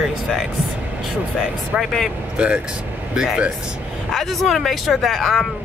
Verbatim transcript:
Facts. True facts. Right, babe? Facts. Big facts. facts. I just want to make sure that I'm